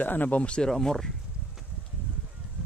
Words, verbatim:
أنا بمصير أمر